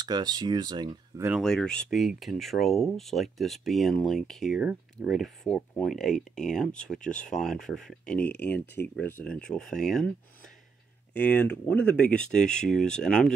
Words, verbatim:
Discuss using ventilator speed controls like this B N Link here, rated four point eight amps, which is fine for any antique residential fan. And one of the biggest issues, and I'm just